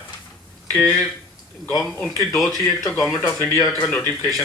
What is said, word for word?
कि उनकी दो थी, एक तो गवर्नमेंट ऑफ इंडिया का नोटिफिकेशन